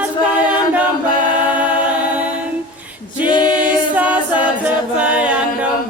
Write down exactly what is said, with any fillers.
fire don't burn. Jesus at the fire don't burn.